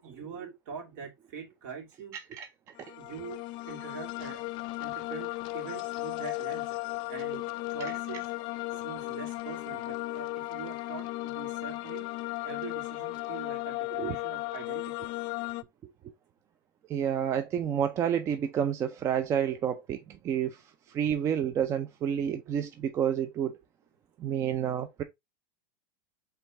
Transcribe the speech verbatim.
You are taught that fate guides you. You interrupt and interpret events through that lens, and choices seems less personal. But uh, if you are taught to be self-made, every decision feels like a declaration of identity. Yeah, I think mortality becomes a fragile topic if free will doesn't fully exist because it would mean uh,